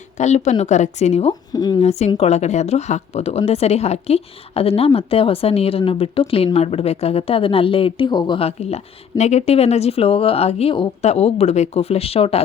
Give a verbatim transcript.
ಕಲ್ಲುಪ್ಪನ್ನು ಕರಗಿಸಿ ನೀವು ಸಿಂಕ್ ಒಳಗಡೆ ಆದರೂ ಹಾಕ್ಬೋದು. ಒಂದೇ ಸರಿ ಹಾಕಿ ಅದನ್ನು ಮತ್ತೆ ಹೊಸ ನೀರನ್ನು ಬಿಟ್ಟು ಕ್ಲೀನ್ ಮಾಡಿಬಿಡ್ಬೇಕಾಗತ್ತೆ. ಅದನ್ನು ಅಲ್ಲೇ ಇಟ್ಟು ಹೋಗೋ ಹಾಗಿಲ್ಲ. ನೆಗೆಟಿವ್ ಎನರ್ಜಿ ಫ್ಲೋ ಆಗಿ ಹೋಗ್ತಾ ಹೋಗ್ಬಿಡಬೇಕು, ಫ್ಲಶ್ ಔಟ್